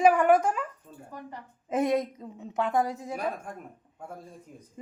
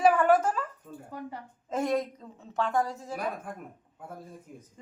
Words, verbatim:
ভালো হতো না? কোনটা? এই এই পাতা রয়েছে যেটা। না না থাক না, পাতা রয়েছে কি হয়েছে?